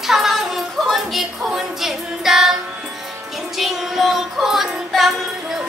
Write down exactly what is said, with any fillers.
thăng khôn ghi khôn chiến đam yên trình lông khôn tâm